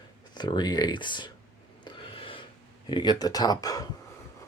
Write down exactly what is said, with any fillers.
three eighths. You get the top